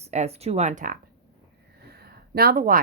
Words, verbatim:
as two on top. Now the Y.